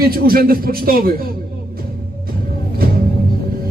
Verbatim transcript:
mieć urzędów pocztowych.